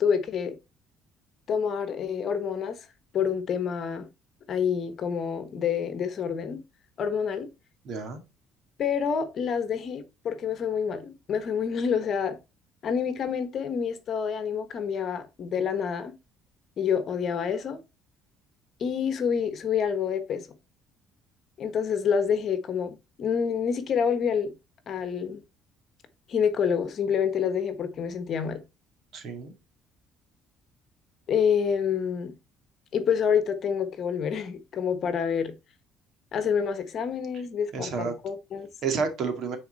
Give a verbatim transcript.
tuve que tomar eh, hormonas por un tema ahí como de desorden hormonal, Ya. pero las dejé porque me fue muy mal, me fue muy mal, o sea, anímicamente mi estado de ánimo cambiaba de la nada y yo odiaba eso y subí, subí algo de peso. Entonces las dejé como, ni, ni siquiera volví al, al ginecólogo, simplemente las dejé porque me sentía mal. Sí. Em, y pues ahorita tengo que volver como para ver, hacerme más exámenes, descartar Exacto. cosas. Exacto. Lo primero